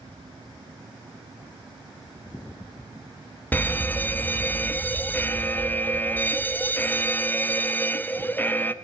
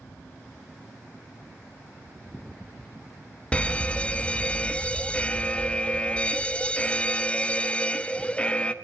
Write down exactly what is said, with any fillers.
(no speech)